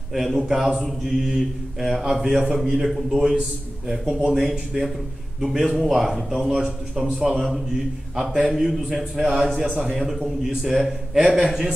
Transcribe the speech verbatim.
é, no caso de é, haver a família com dois é, componentes dentro do mesmo lar. Então nós estamos falando de até mil e duzentos reais, e essa renda, como disse, é emergencial.